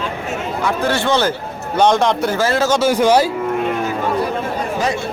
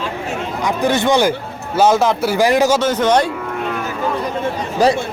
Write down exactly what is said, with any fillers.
আটত্রিশ বলে, লালটা আটত্রিশ। ভাই এটা কত হয়েছে ভাই? ভাই